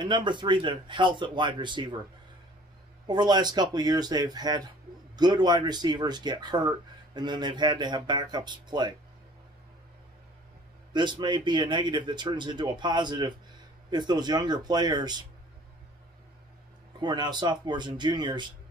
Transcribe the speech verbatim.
And number three, the health at wide receiver. Over the last couple of years, they've had good wide receivers get hurt, and then they've had to have backups play. This may be a negative that turns into a positive if those younger players who are now sophomores and juniors